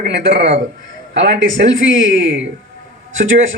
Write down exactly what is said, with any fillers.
నిద్ర రాదు. అలాంటి సెల్ఫీ సిచ్యువేషన్